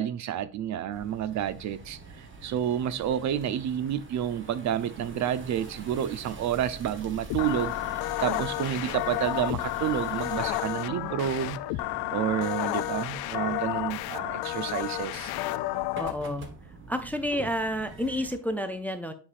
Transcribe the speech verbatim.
galing sa ating, ah, mga gadgets. So, mas okay na i-limit yung paggamit ng gadget, siguro isang oras bago matulog. Tapos kung hindi ka pa talaga makatulog, magbasa ka ng libro or 'di ba, mga gano'ng, ah, exercises. Oo. Actually, ah, iniisip ko na rin 'yan 'no.